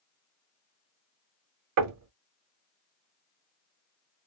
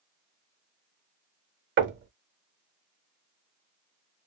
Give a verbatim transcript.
(no speech)